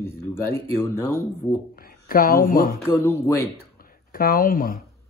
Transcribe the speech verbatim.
lugares eu não vou. Calma. Não vou porque eu não aguento. Calma.